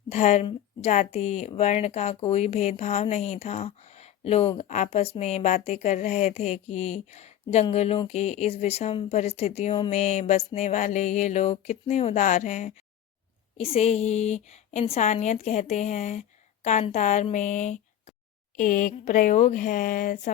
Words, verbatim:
धर्म, जाति, वर्ण का कोई भेदभाव नहीं था। लोग आपस में बातें कर रहे थे कि जंगलों की इस विषम परिस्थितियों में बसने वाले ये लोग कितने उदार हैं। इसे ही इंसानियत कहते हैं। कांतार में एक प्रयोग है।